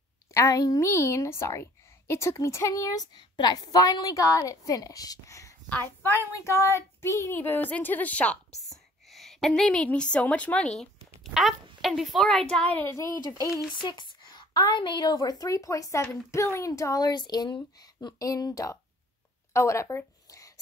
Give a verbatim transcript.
I mean, sorry, it took me ten years, but I finally got it finished. I finally got Beanie Boos into the shops, and they made me so much money. After, and before I died at the age of eighty-six, I made over three point seven billion dollars in, in, oh, whatever.